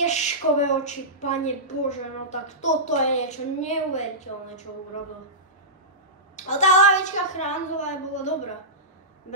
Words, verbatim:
Ješkové oči, Pane Bože, no tak toto je niečo neuveriteľné, čo urobil. Ale tá hlavička Chránzová bola dobrá.